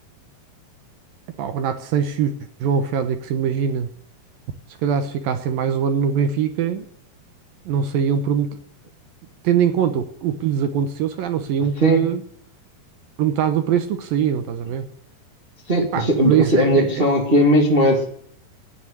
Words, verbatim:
Epá, o Renato Sanches e o João Félix, imagina. Se calhar se ficassem mais um ano no Benfica, não saíam por. met- Tendo em conta o, o que lhes aconteceu, se calhar não saíam por, Sim, por metade do preço do que saíram, estás a ver? sim, Epá, por sim, isso a minha é, questão é- aqui é mesmo essa.